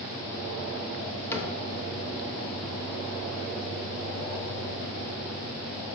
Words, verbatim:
(no speech)